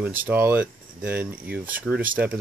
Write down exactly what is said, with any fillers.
To install it, then you've screwed a step of